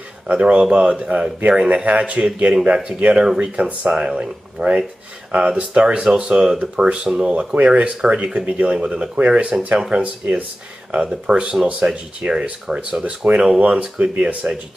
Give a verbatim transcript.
Uh, they're all about uh, burying the hatchet, getting back together, reconciling, right? Uh, the Star is also the personal Aquarius card. You could be dealing with an Aquarius, and Temperance is uh, the personal Sagittarius card. So this Queen of Wands could be a Sagittarius.